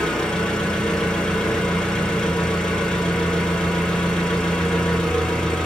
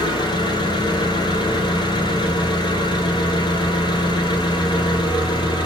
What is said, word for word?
(no speech)